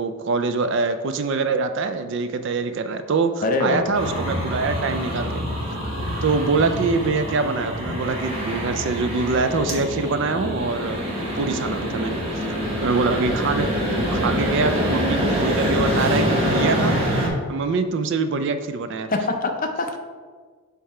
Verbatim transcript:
College coaching वगैरह जाता है, जेई की तैयारी कर रहा है, तो आया था, उसको मैं बुलाया टाइम निकाल के, तो बोला कि भैया क्या बनाया, तो मैं बोला कि घर से जो दूध लाया था उसी का खीर बनाया हूँ और पूरी छाना था मैंने। मैं बोला कि खा ले, खा के गया, मम्मी को करके बता रहा है कि किया था, मम्मी तुमसे भी बढ़िया खीर बनाया था।